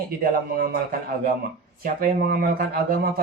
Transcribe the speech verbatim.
di dalam mengamalkan agama. Siapa yang mengamalkan agama